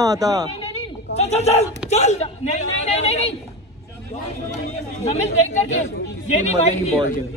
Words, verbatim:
आता चल चल चल चल नहीं नहीं नहीं नहीं जमीन देख करके ये नहीं भाई।